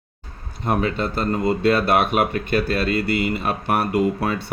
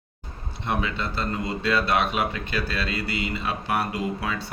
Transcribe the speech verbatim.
हाँ बेटा, तो नवोदया दाखला ਪ੍ਰੀਖਿਆ ਤਿਆਰੀ ਅਧੀਨ ਆਪਾਂ ਦੋ ਪੁਆਇੰਟ